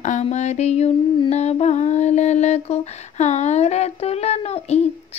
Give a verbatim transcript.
అమరియున్న బాలలకు హారతులను ఇచ్చి